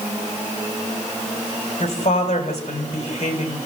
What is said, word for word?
Your father has been behaving